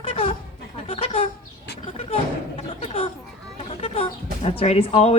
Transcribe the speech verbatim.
That's right. He's always